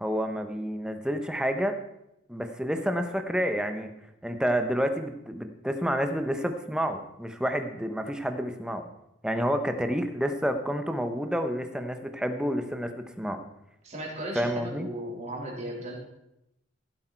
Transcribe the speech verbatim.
هو ما بينزلش حاجة، بس لسه ناس فاكراه يعني. انت دلوقتي بت... بتسمع ناس بت- لسه بتسمعه، مش واحد ما فيش حد بيسمعه يعني. هو كتاريخ لسه قيمته موجودة، ولسه الناس بتحبه، ولسه الناس بتسمعه. سمعت قريت فاهم شباب قصدي؟ و- وعمرو دياب ده.